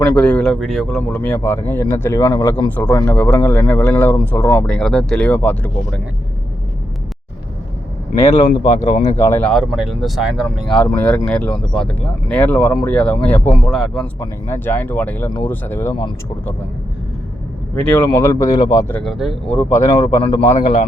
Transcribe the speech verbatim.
விற்பனை பதிவுகளை வீடியோக்களை முழுமையாக பாருங்கள். என்ன தெளிவான விளக்கம் சொல்கிறோம், என்ன விவரங்கள், என்ன விலை நிலவரம் சொல்கிறோம் அப்படிங்கிறத தெளிவாக பார்த்துட்டு கூப்பிடுங்க. நேரில் வந்து பார்க்குறவங்க காலையில் ஆறு மணிலேருந்து சாயந்தரம் நீங்கள் ஆறு மணி வரைக்கும் நேரில் வந்து பார்த்துக்கலாம். நேரில் வர முடியாதவங்க எப்பவும் போல் அட்வான்ஸ் பண்ணிங்கன்னா ஜாயிண்ட் வாடகையில் நூறு சதவீதம் அனுப்பிச்சு கொடுத்துட்றாங்க. வீடியோவில் முதல் பதிவில் பார்த்துருக்கிறது ஒரு பதினோரு பன்னெண்டு மாதங்கள்